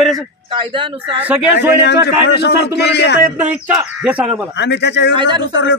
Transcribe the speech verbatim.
कायद्यानुसार सगळ्या सोयीचा कायद्यानुसार तुम्हाला देता येत नाही का हे सांगा मला. आम्ही त्याच्या विरोधात